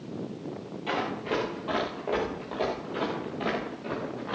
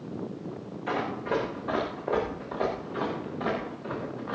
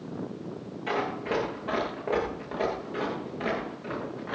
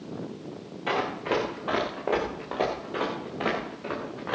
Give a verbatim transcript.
(no speech)